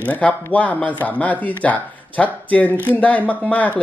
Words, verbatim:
นะครับว่ามันสามารถที่จะชัดเจนขึ้นได้มากๆเลย